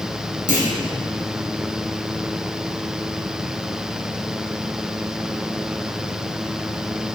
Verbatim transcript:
(no speech)